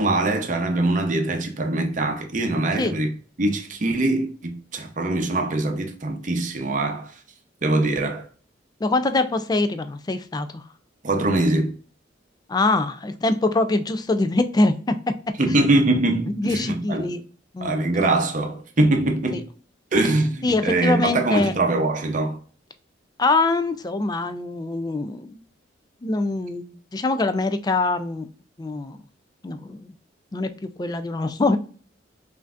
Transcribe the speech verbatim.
male, cioè noi abbiamo una dieta che ci permette anche, io in America per Sì. i dieci chili, cioè proprio mi sono appesantito tantissimo, eh, devo dire, Da quanto tempo sei rimasto? Sei stato? quattro mesi. Ah, il tempo proprio giusto di mettere dieci chili. Ah, l'ingrasso. Sì. Sì, E, ma te come ti trovi a effettivamente. Washington? Ah, insomma, mm, non- diciamo che l'America mm, mm, non non è più quella di una volta.